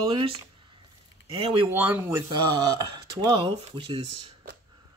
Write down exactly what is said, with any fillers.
colors. And we won with uh, twelve, which is